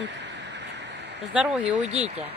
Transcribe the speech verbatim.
С дороги уйдите.